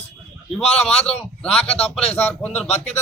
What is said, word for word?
ఇవాళ మాత్రం రాక తప్పలేదు సార్. కొందరు బతికితే